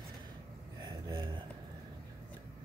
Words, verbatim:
had uh,